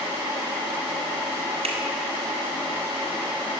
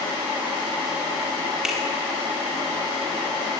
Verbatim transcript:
(no speech)